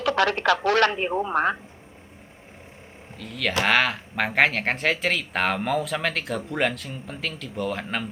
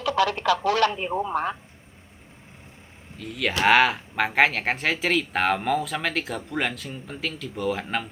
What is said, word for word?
itu baru tiga bulan di rumah. Iya, makanya kan saya cerita mau sampai tiga bulan, sing penting di bawah enam